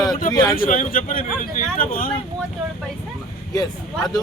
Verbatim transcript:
S ಅದು